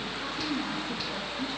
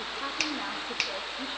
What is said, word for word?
Happy now to